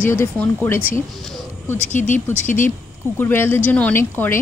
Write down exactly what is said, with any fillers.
জিওতে phone করেছি। পুচকিদি পুচকিদি কুকুর বেড়ালদের জন্য অনেক করে।